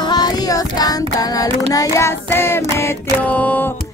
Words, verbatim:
Pajarillos cantan, la luna ya se metió.